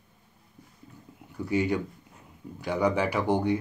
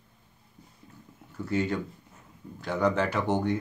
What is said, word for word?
क्योंकि जब ज़्यादा बैठक होगी